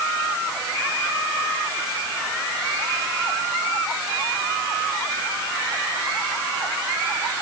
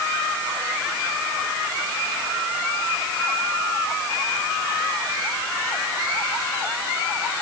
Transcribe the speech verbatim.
(no speech)